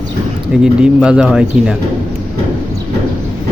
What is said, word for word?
দেখি ডিম ভাজা হয় কিনা।